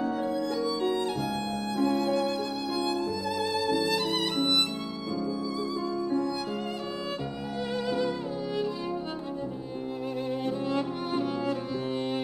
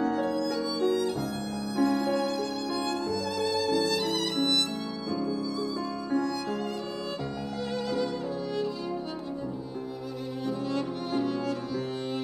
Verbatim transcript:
(no speech)